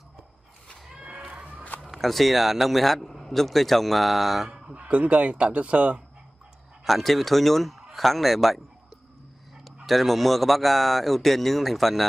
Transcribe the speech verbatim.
Canxi là nâng pH, giúp cây trồng à, cứng cây, tạm chất xơ, hạn chế bị thối nhũn, kháng để bệnh. Cho nên mùa mưa các bác à, ưu tiên những thành phần à,